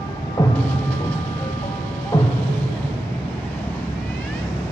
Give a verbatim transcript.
(no speech)